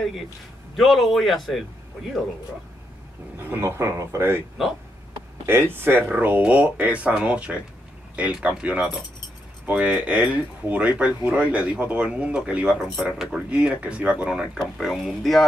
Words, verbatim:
que yo lo voy a hacer. Oye, lo logró. No, no, no, no, Freddy. ¿No? Él se robó esa noche el campeonato. Porque él juró y perjuró y le dijo a todo el mundo que él iba a romper el récord Guinness, que se iba a coronar campeón mundial.